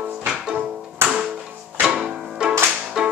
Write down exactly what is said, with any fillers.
(no speech)